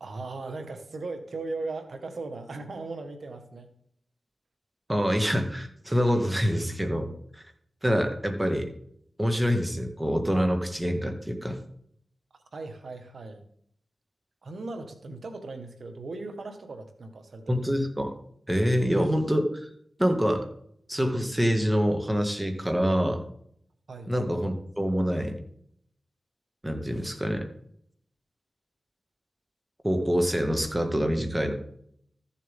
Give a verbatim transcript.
ああ、なんかすごい教養が高そうなもの見てますね。ああ、いや、そんなことないですけど、ただ、やっぱり、面白いですよ。こう、大人の口喧嘩っていうか。はいはいはい。あんなのちょっと見たことないんですけど、どういう話とかがなんかされてるんですか？本当ですか？ええ、いや、本当なんか、それこそ政治の話から、はい。なんか本当もない、なんていうんですかね。高校生のスカートが短い